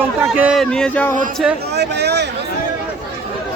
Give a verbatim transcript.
তাকে নিয়ে যাওয়া হচ্ছে।